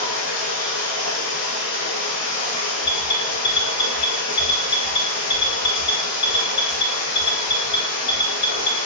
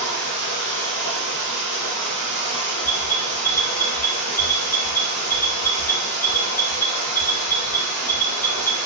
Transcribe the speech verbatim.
(no speech)